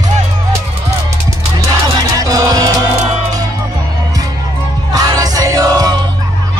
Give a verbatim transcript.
Laban na to para sa'yo,